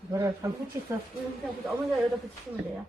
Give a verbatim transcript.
이거를 잘 붙이서. 응, 그냥 붙여. 어머니가 여기다 붙이시면 돼요.